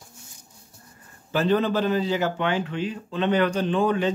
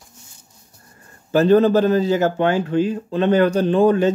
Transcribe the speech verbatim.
पंजो नंबर में जेका पॉइंट हुई उन में हो त नो लेस